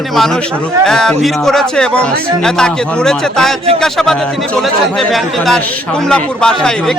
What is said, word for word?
মানুষ ভিড় করেছে এবং তাকে ধরেছে, তার জিজ্ঞাসাবাদে তিনি বলেছেন যে ভ্যানটি তার কমলাপুর বাসায়